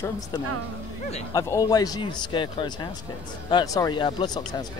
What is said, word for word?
Drums to me. Oh, really? I've always used Scarecrow's house kits. Uh, sorry, uh, Bloodsock's house kit.